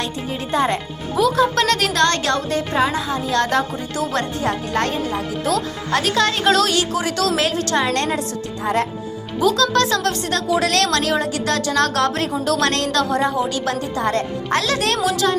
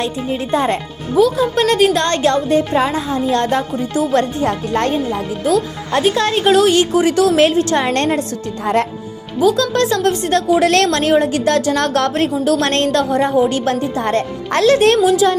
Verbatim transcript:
ಮಾಹಿತಿ ನೀಡಿದ್ದಾರೆ. ಭೂಕಂಪನದಿಂದ ಯಾವುದೇ ಪ್ರಾಣಹಾನಿಯಾದ ಕುರಿತು ವರದಿಯಾಗಿಲ್ಲ ಎನ್ನಲಾಗಿದ್ದು, ಅಧಿಕಾರಿಗಳು ಈ ಕುರಿತು ಮೇಲ್ವಿಚಾರಣೆ ನಡೆಸುತ್ತಿದ್ದಾರೆ. ಭೂಕಂಪ ಸಂಭವಿಸಿದ ಕೂಡಲೇ ಮನೆಯೊಳಗಿದ್ದ ಜನ ಗಾಬರಿಗೊಂಡು ಮನೆಯಿಂದ ಹೊರ ಓಡಿ ಬಂದಿದ್ದಾರೆ. ಅಲ್ಲದೆ ಮುಂಜಾನೆ